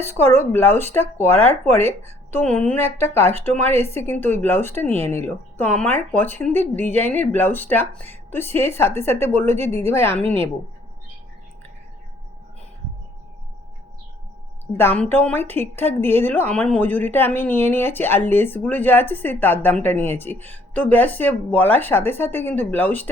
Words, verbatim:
করো ব্লাউজটা করার পরে তো অন্য একটা কাস্টমার এসে কিন্তু ওই ব্লাউজটা নিয়ে নিল। তো আমার পছন্দের ডিজাইনের ব্লাউজটা, তো সে সাথে সাথে বললো যে দিদিভাই আমি নেব, দামটাও আমায় ঠিকঠাক দিয়ে দিল, আমার মজুরিটা আমি নিয়ে নিয়েছি আর লেসগুলো যা আছে সে তার দামটা নিয়েছি। তো ব্যাস সে বলার সাথে সাথে কিন্তু ব্লাউজটা